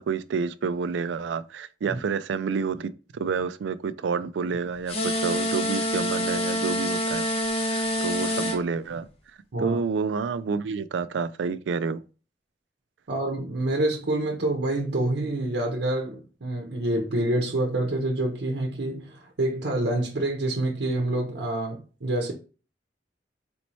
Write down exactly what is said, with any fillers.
कोई स्टेज पे बोलेगा या फिर असेंबली होती तो वह उसमें कोई थॉट बोलेगा या कुछ जो भी इसके मन है या जो भी होता है तो वो सब बोलेगा। तो हाँ। वो हाँ वो भी होता था, सही कह रहे हो। और मेरे स्कूल में तो वही दो ही यादगार अ, ये पीरियड्स हुआ करते थे, जो कि हैं कि एक था लंच ब्रेक, जिसमें कि हम लोग अ, जैसे